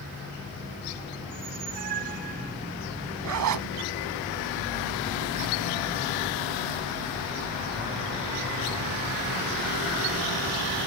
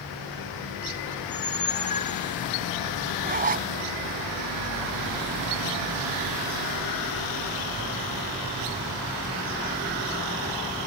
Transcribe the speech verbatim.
(no speech)